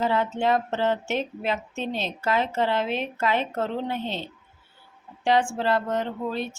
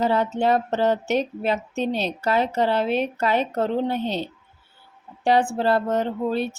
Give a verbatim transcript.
घरातल्या प्रत्येक व्यक्तीने काय करावे, काय करू नये. त्याचबरोबर होळीच्या